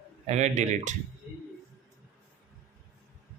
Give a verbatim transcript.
again delete.